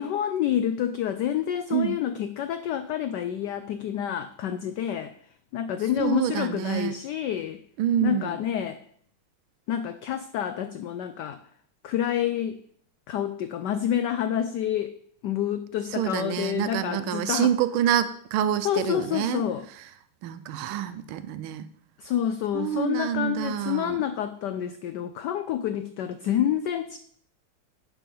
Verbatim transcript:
日本にいる時は全然そういうの結果だけ分かればいいや的な感じで、なんか全然面白くないし、うん、なんかね、なんかキャスターたちもなんか暗い顔っていうか真面目な話、ムーっとした顔で、そうだね、なんかなんか深刻な顔してるよね。そうそうそうそう、なんかはぁみたいなね。そうそう、そんな感じでつまんなかったんですけど、韓国に来たら全然ち